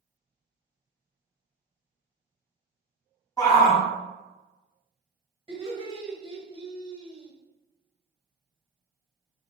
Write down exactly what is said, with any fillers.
Wow.